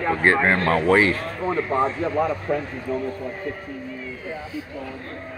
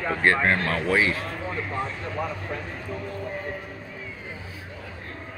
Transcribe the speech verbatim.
For getting in my way.